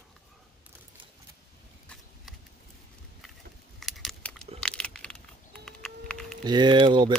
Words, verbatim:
Yeah, a little bit.